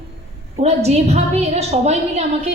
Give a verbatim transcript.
ওরা যেভাবে এরা সবাই মিলে আমাকে